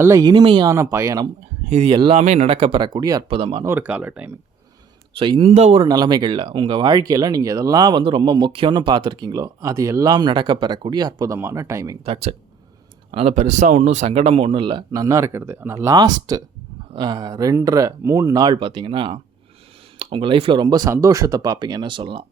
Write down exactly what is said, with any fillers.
நல்ல இனிமையான பயணம், இது எல்லாமே நடக்கப்பெறக்கூடிய அற்புதமான ஒரு கால டைமிங். ஸோ இந்த ஒரு நிலைமைகளில் உங்கள் வாழ்க்கையில் நீங்கள் எதெல்லாம் வந்து ரொம்ப முக்கியம்னு பார்த்துருக்கீங்களோ அது எல்லாம் நடக்கப்பெறக்கூடிய அற்புதமான டைமிங். That's it. அதனால் பெருசாக ஒன்றும் சங்கடம் ஒன்றும் இல்லை, நன்னா இருக்கிறது. ஆனால் லாஸ்ட்டு ரெண்டரை மூணு நாள் பார்த்திங்கன்னா உங்கள் லைஃப்பில் ரொம்ப சந்தோஷத்தை பார்ப்பீங்கன்னு சொல்லலாம்.